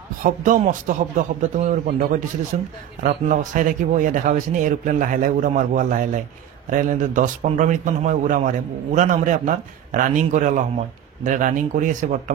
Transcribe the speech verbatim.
শব্দ মস্ত শব্দ শব্দটো মই বন্ধ কৰি দিছিলোচোন আৰু আপোনালোকক চাই থাকিব ইয়াত দেখা পাইছেনে এৰোপ্লেন লাহে লাহে উৰা মাৰিব আৰু লাহে লাহে আৰু এনেকৈ দহ পোন্ধৰ মিনিটমান সময় উৰা মাৰে উৰা নামাৰে আপোনাৰ ৰানিং কৰে অলপ সময় ৰানিং কৰি আছে বৰ্তমান